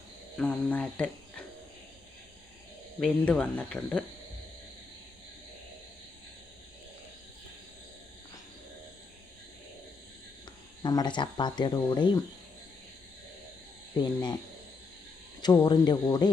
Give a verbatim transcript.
നന്നായിട്ട് വെന്ത് വന്നിട്ടുണ്ട്. നമ്മുടെ ചപ്പാത്തിയുടെ കൂടെയും പിന്നെ ചോറിൻ്റെ കൂടെയും